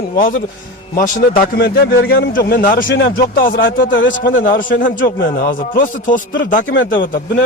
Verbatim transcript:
Hozir mashina dokument ham berganim yo'q. Men narushinim ham yo'qda hozir aytib o'tadi. Hech qanday narushinim ham yo'q meni hozir. Prosta to'sib turib dokument deb o'tadi.